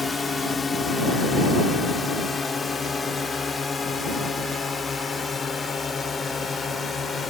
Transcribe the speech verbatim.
(no speech)